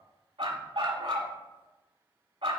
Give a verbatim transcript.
(no speech)